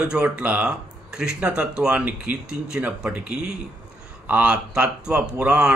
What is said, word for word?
చోట్ల కృష్ణతత్వాన్ని కీర్తించినప్పటికీ ఆ తత్వ పురాణ